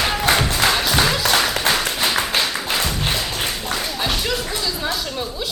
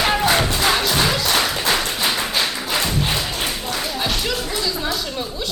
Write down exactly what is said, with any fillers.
(no speech)